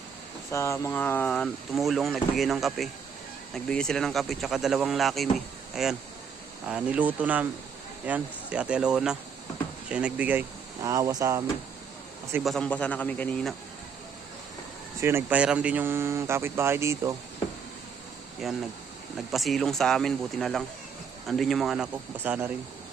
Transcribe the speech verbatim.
sa mga tumulong, nagbigay ng kape. Nagbigay sila ng kape tsaka dalawang Lucky Me. Ayan. Uh, niluto na. Ayan, si Ate Alona. Siya yung nagbigay. Naawa sa amin. Kasi basang-basa na kami kanina. So yun, nagpahiram din yung kapitbahay dito. Ayan, nag, nagpasilong sa amin. Buti na lang. Andun yung mga anak ko. Basa na rin.